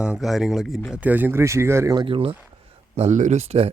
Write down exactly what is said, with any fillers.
കാര്യങ്ങളൊക്കെ ഉണ്ട്. അത്യാവശ്യം കൃഷി കാര്യങ്ങളൊക്കെയുള്ള നല്ലൊരു സ്റ്റേ